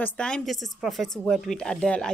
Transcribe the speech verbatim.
First time, this is Prophet's Word with Adele.